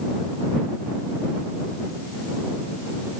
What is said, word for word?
(no speech)